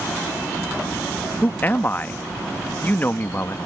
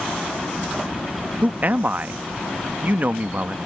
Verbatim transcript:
Who am I? You know me well enough.